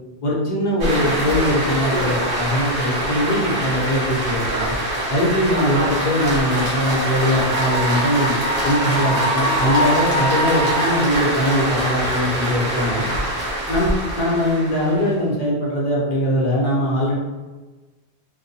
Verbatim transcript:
ஒரு சின்ன ஒரு கேள்வி வச்சுருந்தா கூட அதாவது எப்படி நம்ம கைபேசி எடுக்கலாம். கைபேசி எடுத்துட்டு நம்ம வேலை நம் நம்ம இந்த அலுவலகம் செயல்படுறது அப்படிங்கிறதுல நாம ஆல்ரெடி